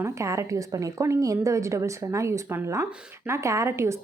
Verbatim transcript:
Carrot use பண்ணியிருக்கோம். நீங்கள் எந்த வெஜிடபிள்ஸ் வேணால் யூஸ் பண்ணலாம். நான் கேரட் யூஸ்